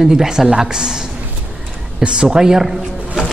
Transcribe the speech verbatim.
دي بيحصل العكس، الصغير